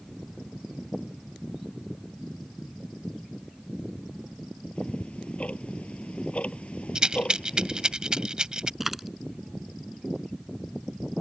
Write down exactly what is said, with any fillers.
(no speech)